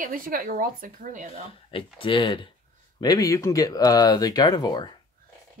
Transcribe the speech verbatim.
At least you got your Waltz and Curlia, though. I did. Maybe you can get uh, the Gardevoir.